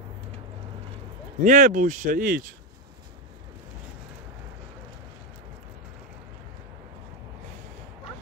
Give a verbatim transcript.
Nie bój się, idź.